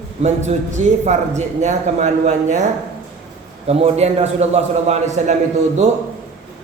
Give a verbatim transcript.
mencuci farjinya, kemaluannya. Kemudian Rasulullah shallallahu alaihi wasallam itu wudu,